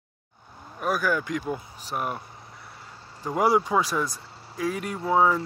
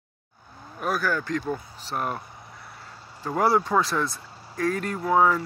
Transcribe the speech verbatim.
Okay, people, so the weather report says eighty-one